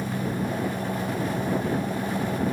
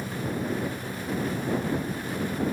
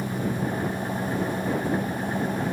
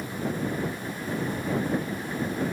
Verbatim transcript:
(no speech)